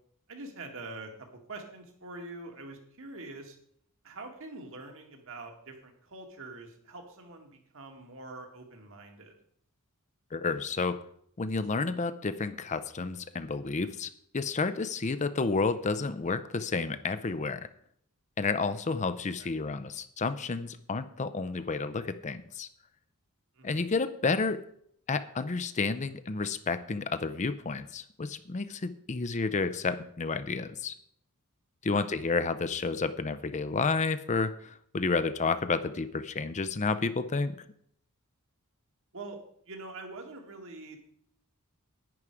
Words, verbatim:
I just had a couple questions for you. I was curious, how can learning about different cultures help someone become more open-minded? Sure. So, when you learn about different customs and beliefs, you start to see that the world doesn't work the same everywhere. And it also helps you see your own assumptions aren't the only way to look at things. And you Mm-hmm. get a better at understanding and respecting other viewpoints, which makes it easier to accept new ideas. Do you want to hear how this shows up in everyday life, or would you rather talk about the deeper changes in how people think? Well, you know, I wasn't really